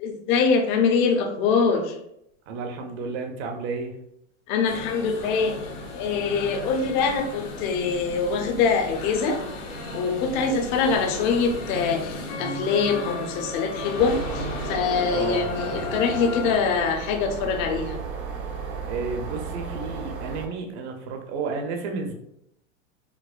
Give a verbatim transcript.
ازيك عامل ايه الاخبار؟ انا الحمد لله، انت عامله ايه؟ انا الحمد لله. إيه قولي بقى، انا كنت آه، واخده اجازه، وكنت عايزه اتفرج على شويه آه، افلام او مسلسلات حلوه. فيعني اه. اقترح لي كده حاجه اتفرج عليها. إيه، بصي في انمي انا اتفرجت هو انا ناسي من